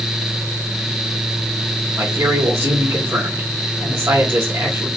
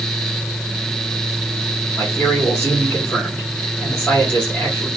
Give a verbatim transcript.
My theory will soon be confirmed, and the scientist actually